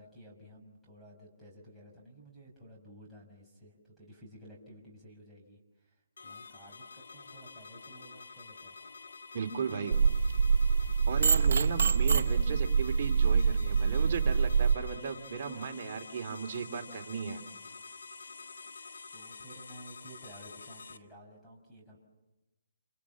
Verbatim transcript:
कि अभी हम थोड़ा, जैसे तो कह रहा था ना कि मुझे थोड़ा दूर जाना है इससे, तो तेरी फिजिकल एक्टिविटी भी सही हो जाएगी। तो हम कार बुक करते हैं, थोड़ा पैदल चल लेगा, क्या कहता है? बिल्कुल भाई। और यार मुझे ना मेन एडवेंचरस एक्टिविटी एंजॉय करनी है, भले मुझे डर लगता है पर मतलब मेरा मन है यार कि हाँ मुझे एक बार करनी है। तो फिर मैं ये ट्रैवल प्लान पे डाल देता हूँ कि एक